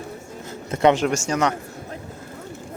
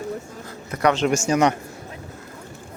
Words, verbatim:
Така вже весняна.